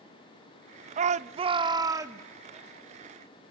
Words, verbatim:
Advance!